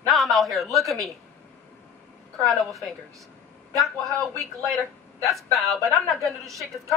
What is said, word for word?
Now I'm out here, look at me, crying over fingers. Back with her a week later. That's foul, but I'm not gonna do shit because